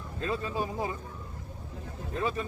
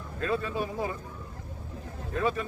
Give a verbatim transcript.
എഴുപത്തി ഒൻപത് മുന്നൂറ് എഴുപത്തി